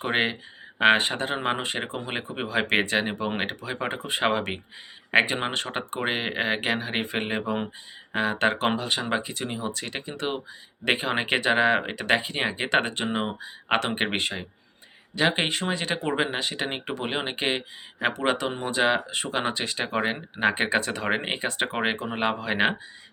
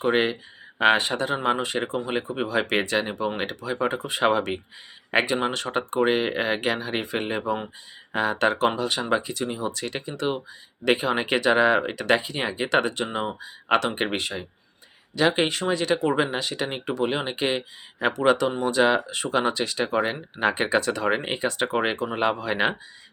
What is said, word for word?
করে আ সাধারণ মানুষ এরকম হলে খুবই ভয় পেয়ে যান এবং এটা ভয় পাওয়াটা খুব স্বাভাবিক। একজন মানুষ হঠাৎ করে অ্যা জ্ঞান হারিয়ে ফেললে এবং আ তার কনভালশন বা খিঁচুনি হচ্ছে এটা কিন্তু দেখে অনেকে যারা এটা দেখেনি আগে তাদের জন্য আতঙ্কের বিষয়। যাই হোক এই সময় যেটা করবেন না সেটা নিয়ে একটু বলি। অনেকে অ্যা পুরাতন মোজা শুকানোর চেষ্টা করেন, নাকের কাছে ধরেন। এই কাজটা করে কোনো লাভ হয় না।